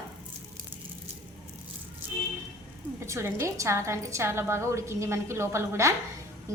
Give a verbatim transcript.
ఇంకా చూడండి చాలా అంటే చాలా బాగా ఉడికింది మనకి లోపల కూడా.